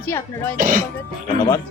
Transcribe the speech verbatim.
আপনারাও এনজয় করবেন। ধন্যবাদ।